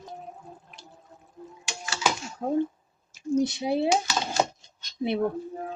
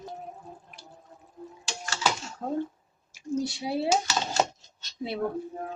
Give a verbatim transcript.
এখন মিশিয়ে নেব।